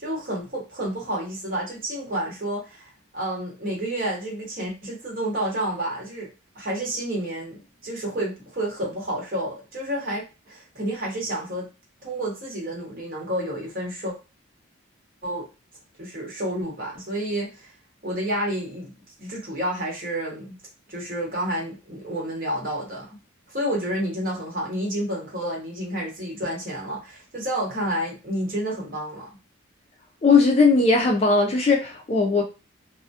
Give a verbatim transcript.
就很不很不好意思吧。就尽管说，嗯，每个月这个钱是自动到账吧，就是还是心里面就是会会很不好受，就是还肯定还是想说通过自己的努力能够有一份收，哦，就是收入吧。所以我的压力就主要还是就是刚才我们聊到的。所以我觉得你真的很好，你已经本科了，你已经开始自己赚钱了，就在我看来，你真的很棒了。我觉得你也很棒了，就是我我